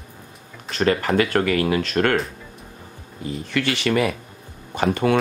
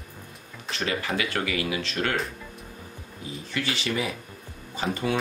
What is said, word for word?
줄의 반대쪽에 있는 줄을 이 휴지심에 관통을